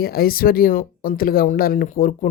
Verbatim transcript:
ఐశ్వర్యవంతులుగా ఉండాలని కోరుకుంటున్నాను.